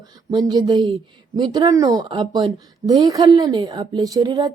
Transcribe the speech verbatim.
म्हणजे दही. मित्रांनो, आपण दही खाल्ल्याने आपल्या शरीरात